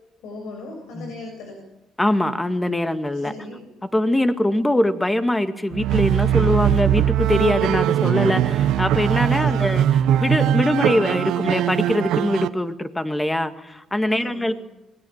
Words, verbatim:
போகணும். அந்த நேரத்துல. ஆமா. அந்த நேரங்கள்ல. சரி. அப்ப வந்து எனக்கு ரொம்ப ஒரு பயமாயிருச்சு. வீட்ல என்ன சொல்லுவாங்க? வீட்டுக்கும் தெரியாது நான் அத சொல்லல. அப்ப என்னான்னா, அந்த விடு விடுமுறை வ இருக்கும் இல்லையா? படிக்கிறதுக்குன்னு விடுப்பு விட்டுருப்பாங்க இல்லையா? அந்த நேரங்கள்